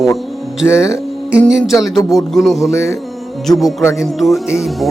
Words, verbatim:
boat যে engine চালিত বোটগুলো হলে যুবকরা কিন্তু এই